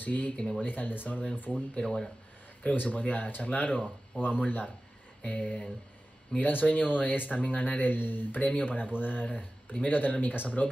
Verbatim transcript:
Sí, que me molesta el desorden full, pero bueno, creo que se podría charlar o, o amoldar. Eh, mi gran sueño es también ganar el premio para poder primero tener mi casa propia.